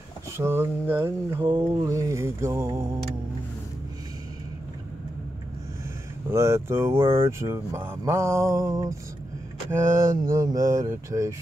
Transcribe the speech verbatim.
Son and Holy Ghost. Let the words of my mouth and the meditation